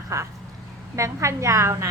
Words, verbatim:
ค่ะแบงค์พันยาวนะ